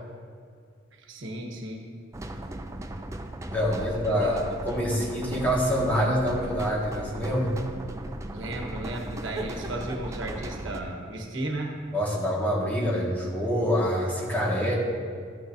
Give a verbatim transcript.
Sim, sim. É, eu lembro da, no comecinho tinha aquelas sandálias da humildade, né? Você lembra? Lembro, lembro. E daí eles faziam os artistas vestir, né? Nossa, dava uma briga, né? O Jô, a Cicarelli.